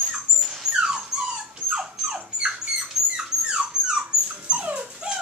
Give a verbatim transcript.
(no speech)